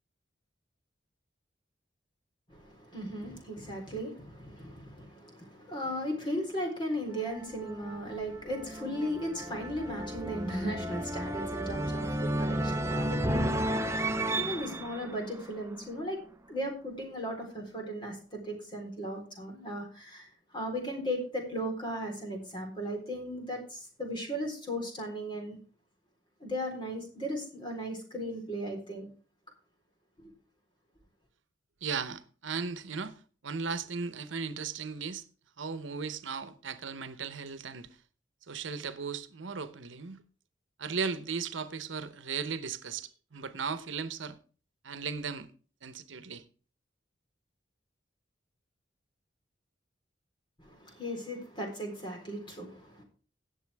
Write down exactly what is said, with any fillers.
Mm-hmm, exactly. Uh, it feels like an Indian cinema, like it's fully, it's finally matching the international standards in terms of film production. Even the smaller budget films, you know, like they are putting a lot of effort in aesthetics and loud sound. Uh, uh, we can take that Loka as an example. I think that's the visual is so stunning and they are nice. There is a nice screenplay, I think. Yeah, and you know, one last thing I find interesting is how movies now tackle mental health and social taboos more openly. Earlier, these topics were rarely discussed, but now films are handling them sensitively. Yes, it, that's exactly true.